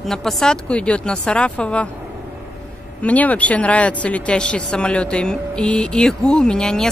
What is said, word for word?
На посадку идет на Сарафово. Мне вообще нравятся летящие самолеты, и их гул меня не